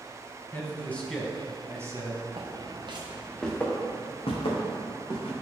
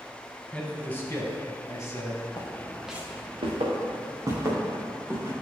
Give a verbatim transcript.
And for the skip, I said,